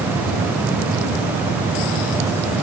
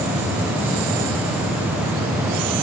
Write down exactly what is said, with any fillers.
(no speech)